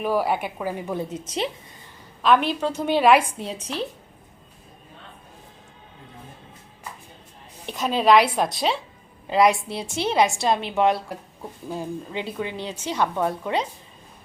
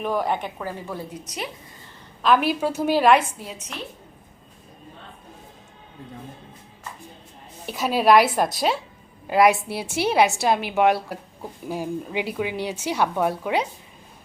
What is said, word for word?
এগুলো এক এক করে আমি বলে দিচ্ছি। আমি প্রথমে রাইস নিয়েছি, এখানে রাইস আছে, রাইস নিয়েছি, রাইসটা আমি বয়েল রেডি করে নিয়েছি, হাফ বয়েল করে।